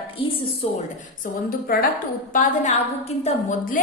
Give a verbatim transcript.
is sold. So ಒಂದು product ಉತ್ಪಾದನೆ ಆಗೋಕ್ಕಿಂತ ಮೊದಲೇ